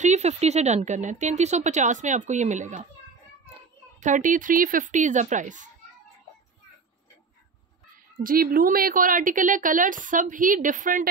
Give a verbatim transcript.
Three fifty से done करना है, तैंतीस सौ पचास में आपको ये मिलेगा। Thirty three fifty is the price ji. Blue में एक और आर्टिकल है, कलर सब ही डिफरेंट